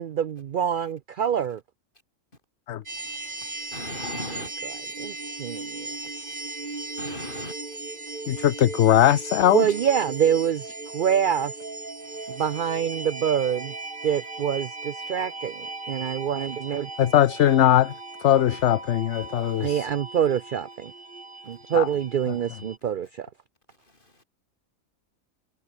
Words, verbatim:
the wrong color. Or... God, what a pain in the ass. You took the grass out? Well, yeah, there was grass behind the bird that was distracting, and I wanted to make... I thought you're not photoshopping. I thought it was... I, I'm photoshopping. I'm totally doing okay. this in Photoshop.